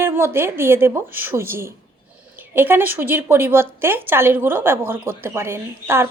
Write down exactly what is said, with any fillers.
এর মধ্যে দিয়ে দেব সুজি। এখানে সুজির পরিবর্তে চালের গুঁড়ো ব্যবহার করতে পারেন। তার